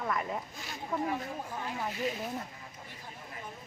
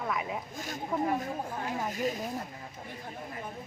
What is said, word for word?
หลายแล้วคนนึงมาเยอะเลยเนี่ย